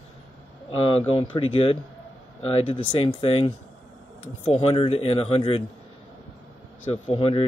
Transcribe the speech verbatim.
uh, going pretty good. Uh, I did the same thing, four hundred and one hundred. So four hundred